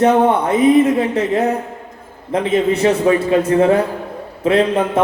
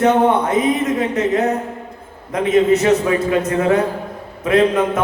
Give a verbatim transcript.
ಜಾವ ಐದು ಗಂಟೆಗೆ ನನಗೆ ವಿಶೇಷ ಬೈಟ್ ಕಳಿಸಿದ್ದಾರೆ. ಪ್ರೇಮ್ ನನ್ನ